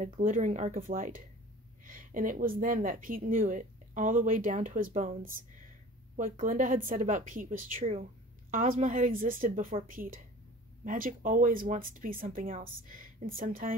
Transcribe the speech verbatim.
a glittering arc of light. And it was then that Pete knew it, all the way down to his bones. What Glinda had said about Pete was true. Ozma had existed before Pete. Magic always wants to be something else, and sometimes